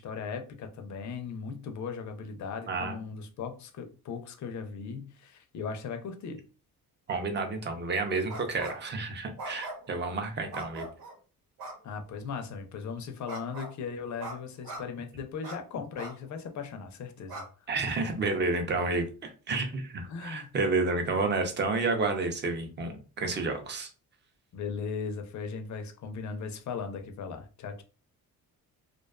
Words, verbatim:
História épica também, muito boa jogabilidade, como Ah, um dos poucos que, poucos que eu já vi. E eu acho que você vai curtir. combinado então. Venha mesmo que eu quero. Já vamos marcar então, amigo. Ah, pois massa, amigo. Pois vamos se falando que aí eu levo e você experimenta e depois já compra aí, que você vai se apaixonar, certeza. Beleza, então, amigo. Beleza, amigo. Então vou nessa. Então, e aguarda aí você vir com, com esses jogos. Beleza, foi a gente vai se combinando, vai se falando daqui pra lá. Tchau, tchau.